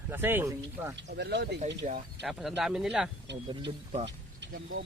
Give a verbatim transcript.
Lasing. Lasing pa. Overloading. Tapos ang dami nila. Overload pa.